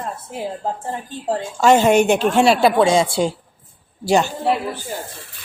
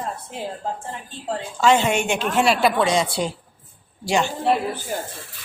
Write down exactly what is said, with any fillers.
বাচ্চারা কি করে? আয় হায়, দেখ এখানে একটা পড়ে আছে, যা